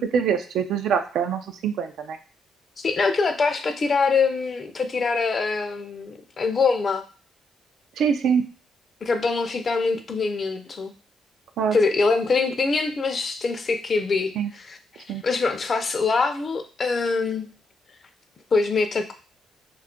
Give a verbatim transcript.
cinquenta vezes, estou a exagerar, se calhar não são cinquenta, não é? Sim, não, aquilo é para, para tirar, hum, para tirar a, a goma. Sim, sim. Porque é para não ficar muito peganhento. Claro. Quer dizer, ele é um bocadinho peganhento, mas tem que ser Q B. Sim, sim. Mas pronto, faço, lavo, hum, depois meto a